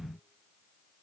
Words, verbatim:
(no speech)